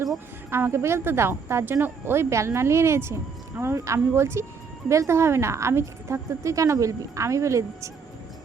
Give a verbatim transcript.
বলবো আমাকে বেলতে দাও, তার জন্য ওই বেলনা নিয়ে নিয়েছে। আমি বলছি বেলতে হবে না, আমি থাকতে তুই কেন বেলবি, আমি বেলে দিচ্ছি।